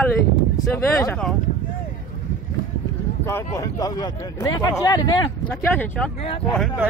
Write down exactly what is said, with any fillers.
Cerveja. Vem aqui, ele vem. Aqui, ó, gente, ó. Correndo